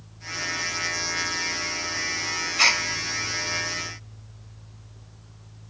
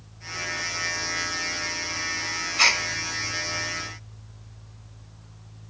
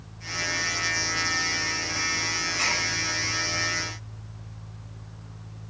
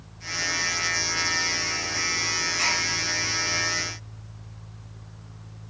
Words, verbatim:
(no speech)